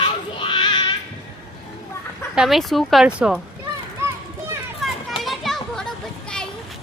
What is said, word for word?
તમે શું કરશો?